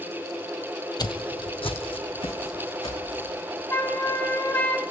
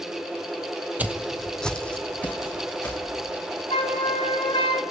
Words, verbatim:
(no speech)